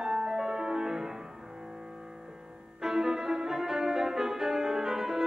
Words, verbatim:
(no speech)